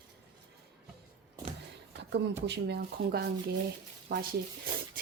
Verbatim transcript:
가끔은 보시면 건강한 게 맛이